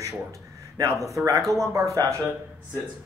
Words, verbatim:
short. Now, the thoracolumbar fascia sits